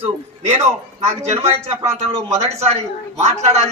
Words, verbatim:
నేను నాకు జన్మనిచ్చిన ప్రాంతంలో మొదటిసారి మాట్లాడాలి